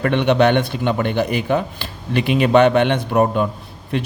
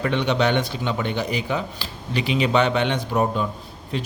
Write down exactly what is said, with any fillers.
Pedal का balance लिखना पड़ेगा ए का, लिखेंगे बाय बैलेंस ब्रॉट डाउन। फिर